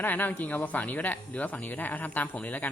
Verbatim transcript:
ได้นะจริงเอามาฝั่งนี้ก็ได้หรือว่าฝั่งนี้ก็ได้เอาทำตามผมเลยแล้วกัน